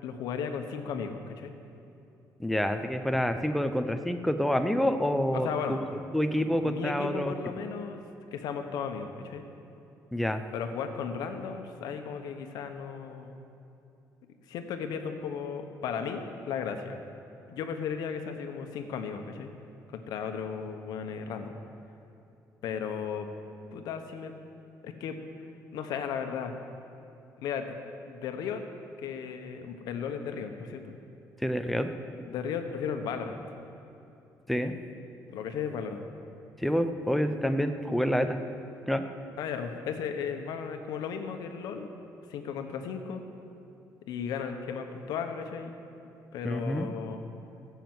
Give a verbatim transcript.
lo jugaría con cinco amigos, ¿cachai? Ya, así que fuera cinco contra cinco, todos amigos, O sea, o bueno, tu, tu equipo mi contra equipo por otro lo equipo. menos que seamos todos amigos, ¿cachai? Ya, Pero jugar con randoms, ahí como que quizás no. Siento que pierde un poco, para mí, la gracia. Yo preferiría que sea así como cinco amigos, ¿cachai? Contra otro bueno, random. Pero, puta, si me. Es que, no sé, la verdad. Mira, de Riot, que. El LoL es de Riot, por cierto. sí, de Riot. De Riot prefiero el Valorant. Sí, Lo que sé es Valorant. sí, pues, obvio, también jugué en la beta. Ah, Ah, ya. Ese, el Valorant es como lo mismo que el LoL, cinco contra cinco. Y gana el que más puntual, ¿cachai? ujú. Pero.